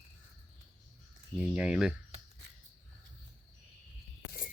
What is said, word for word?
ใหญ่ๆเลย